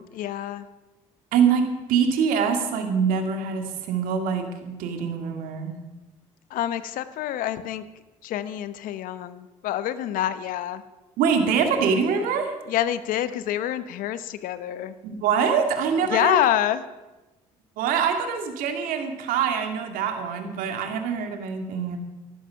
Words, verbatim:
Yeah. And like B T S like never had a single like dating rumor. Um, except for I think Jennie and Taeyong. But other than that, yeah. Wait, they have a dating rumor? Yeah, they did because they were in Paris together. What? I never heard. Yeah. What? I thought it was Jennie and Kai. I know that one, but I haven't heard of anything